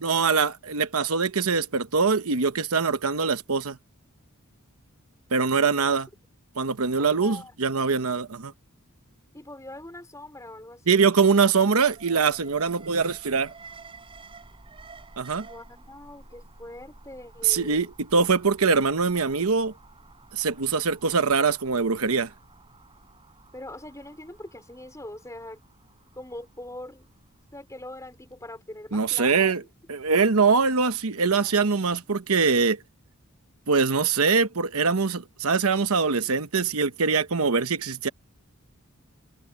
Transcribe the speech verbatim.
No, a la, le pasó de que se despertó y vio que estaban ahorcando a la esposa, pero no era nada. Cuando prendió la luz, No. ya no había nada. Ajá. ¿Tipo vio alguna sombra o algo Sí, así? vio como una sombra y la señora no podía respirar. Ajá. ¡Wow! ¡Qué fuerte! Sí, y todo fue porque el hermano de mi amigo se puso a hacer cosas raras como de brujería. Pero, o sea, yo no entiendo por qué hacen eso. O sea, como por... O sea, que logran tipo para obtener más No plata. sé, él no, él lo hacía, él lo hacía nomás porque, pues no sé, por, éramos, ¿sabes? Éramos adolescentes y él quería como ver si existía